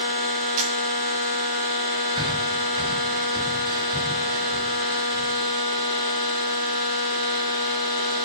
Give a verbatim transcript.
(no speech)